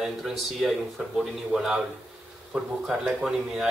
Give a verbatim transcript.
Dentro en sí hay un fervor inigualable por buscar la ecuanimidad